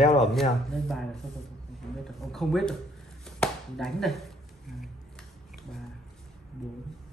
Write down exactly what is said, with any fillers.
Đeo ẩm nha. Lên bài là sao không biết được, không biết được. Đánh đây. hai, ba, bốn